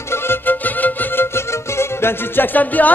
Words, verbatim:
Ben çiçeksen bir